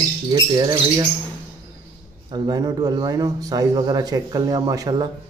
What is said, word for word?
ये पेयर है भैया, अल्बाइनो टू अल्बाइनो। साइज़ वगैरह चेक कर लें आप माशाल्लाह।